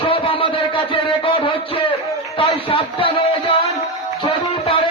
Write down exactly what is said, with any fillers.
সব আমাদের কাছে রেকর্ড হচ্ছে, তাই সাবধান হয়ে যান। যদি